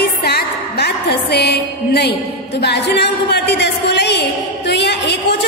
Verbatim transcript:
सात बाદ થશે નહીં। તો બાજુના અંક પરથી દસકો લઈએ તો અહીંયા એક ઓછો